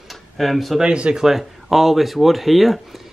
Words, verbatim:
Um, so basically all this wood here